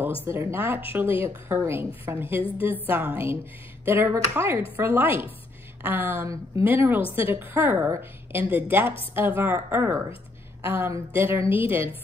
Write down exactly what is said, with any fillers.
that are naturally occurring from his design that are required for life. Um, minerals that occur in the depths of our earth um, that are needed